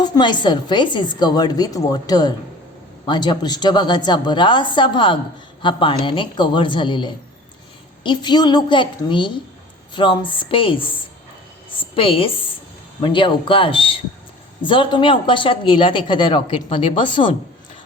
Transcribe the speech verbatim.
Of my surface is covered with water. माझ्या पृष्ठभागाचा बराचसा भाग हा पाण्याने कव्हर झालेला आहे. If you look at me from space, space म्हणजे अवकाश. जर तुम्ही अवकाशात गेलात एखाद्या रॉकेटमध्ये बसून